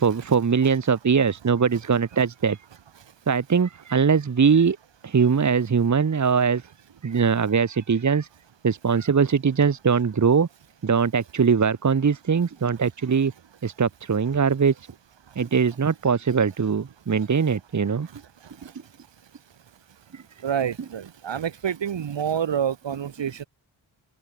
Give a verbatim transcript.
for for millions of years. Nobody's gonna touch that. So I think unless we human as human or as uh, aware citizens, responsible citizens don't grow, don't actually work on these things, don't actually stop throwing garbage, it is not possible to maintain it. You know. Right, right. I'm expecting more uh, conversation